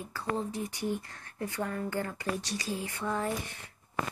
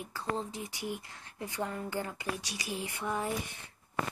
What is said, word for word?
Call of Duty, if I'm gonna play G T A five.